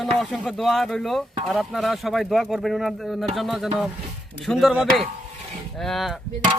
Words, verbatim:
অসংখ্য দোয়া রইল, আর আপনারা সবাই দোয়া করবেন ওনার জন্য যেন সুন্দরভাবে